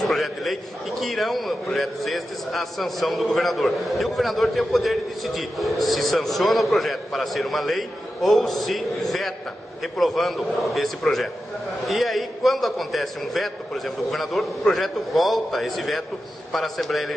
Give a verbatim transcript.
projeto de lei e que irão, projetos estes, à sanção do governador. E o governador tem o poder de decidir se sanciona o projeto para ser uma lei ou se veta, reprovando esse projeto. E aí, quando acontece um veto, por exemplo, do governador, o projeto volta, esse veto, para a Assembleia Legislativa.